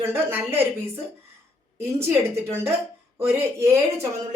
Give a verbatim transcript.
നല്ലൊരു പീസ് ഇഞ്ചി എടുത്തിട്ടുണ്ട്, ഒരു ഏഴ് ചുവന്നുള്ളി